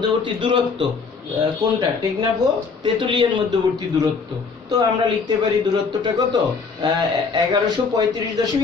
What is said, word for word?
মধ্যবর্তী দূরত্ব কোনটা? টেকনাফ ও তেতুলিয়ার মধ্যবর্তী দূরত্ব। তো আমরা লিখতে পারি দূরত্বটা কত? এগারোশো পঁয়ত্রিশ দশমিক